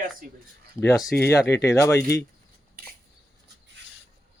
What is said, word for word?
ਬਿਆਸੀ ਹਜ਼ਾਰ ਰੇਟ ਇਹਦਾ ਬਾਈ ਜੀ।